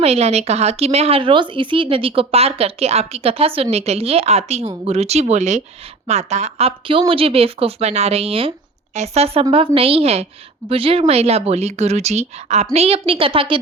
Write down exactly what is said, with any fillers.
महिला ने कहा कि मैं हर रोज इसी नदी को पार करके आपकी कथा सुनने के लिए आती हूँ। गुरुजी बोले, माता आप क्यों मुझे बेवकूफ़ बना रही हैं? ऐसा संभव नहीं है। बुजुर्ग महिला बोली, गुरुजी आपने ही अपनी कथा के